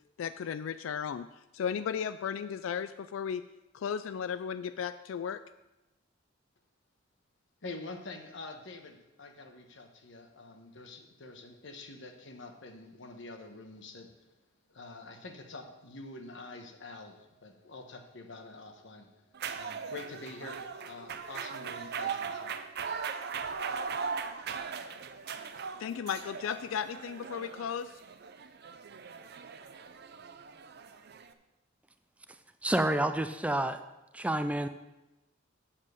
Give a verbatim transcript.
that could enrich our own. So anybody have burning desires before we close and let everyone get back to work? Hey, one thing, uh, David, I got to reach out to you. Um, there's there's an issue that came up in one of the other rooms that uh, I think it's up you and I's alley, but I'll talk to you about it offline. Uh, great to be here. Uh, awesome. Thank you, Michael. Jeff, you got anything before we close? Sorry, I'll just uh, chime in.